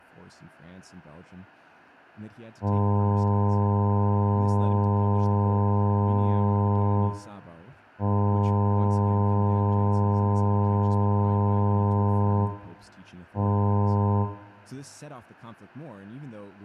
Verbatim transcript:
force in France and Belgium, and that he had to take it from the States. And this led him to publish the book Opinião do Sabão, which once again condemned Jansenism and said it can't just be quiet by any to affirm the Pope's teaching authority. So this set off the conflict more, and even though